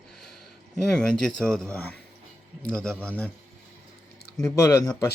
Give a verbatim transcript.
Nie będzie C O dwa dodawane. Gdy pole na pasie